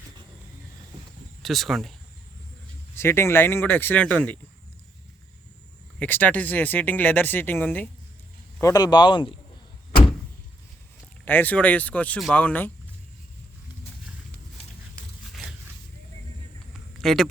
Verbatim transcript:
చూసుకోండి. Seating lining కూడా excellent ఉంది. ఎక్స్ట్రా సీటింగ్, లెదర్ సీటింగ్ ఉంది. టోటల్ బాగుంది. టైర్స్ కూడా చూసుకోవచ్చు, బాగున్నాయి. ఎయిటీ